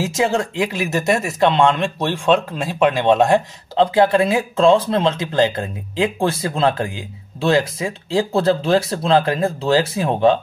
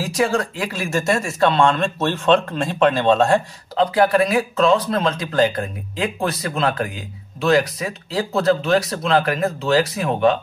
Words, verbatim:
नीचे अगर एक लिख देते हैं तो इसका मान में कोई फर्क नहीं पड़ने वाला है। तो अब क्या करेंगे, क्रॉस में मल्टीप्लाई करेंगे, एक को इससे गुना करिए दो एक्स से, तो एक को जब दो एक्स से गुना करेंगे तो दो एक्स ही होगा।